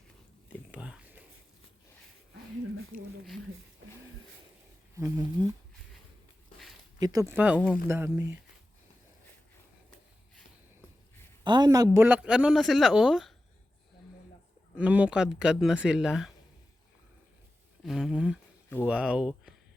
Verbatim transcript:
Diba? Ayun, nagulog na. Uh-huh. Ito pa, oh, dami. Ah, nagbulak, ano na sila, oh? Namukadkad na sila. Uh-huh. Wow.